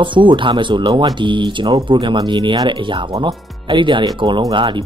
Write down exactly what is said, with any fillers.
full ထားမယ်ဆိုလုံးဝဒီကျွန်တော်တို့ program မှာမြင်နေရတဲ့အရာပေါ့နော်အဲ့ဒီတရားတွေအကုန်လုံးကဒီ